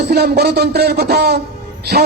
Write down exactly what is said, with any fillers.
গণতন্ত্রের কথা।